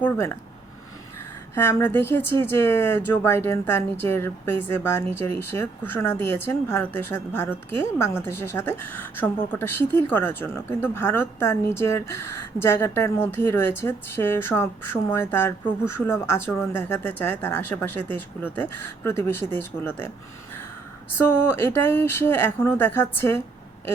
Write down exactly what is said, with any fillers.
পড়বে না। হ্যাঁ, আমরা দেখেছি যে জো বাইডেন তার নিজের পেজে বা নিজের ইসে ঘোষণা দিয়েছেন ভারতের সাথে ভারতকে বাংলাদেশের সাথে সম্পর্কটা শিথিল করার জন্য, কিন্তু ভারত তার নিজের জায়গাটার মধ্যেই রয়েছে। সে সব সময় তার প্রভুসুলভ আচরণ দেখাতে চায় তার আশেপাশের দেশগুলোতে, প্রতিবেশী দেশগুলোতে। সো এটাই সে এখনও দেখাচ্ছে।